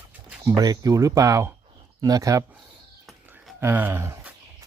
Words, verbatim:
เบรกอยู่หรือเปล่านะครับอ่า